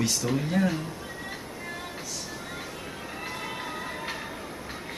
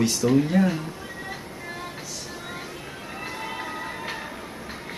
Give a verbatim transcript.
Gusto niya.